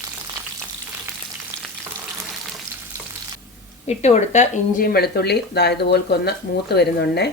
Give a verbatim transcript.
ഇട്ട് കൊടുത്ത ഇഞ്ചിയും വെളുത്തുള്ളി ഇതാ ഇതുപോലൊന്ന് മൂത്ത് വരുന്നുണ്ട്.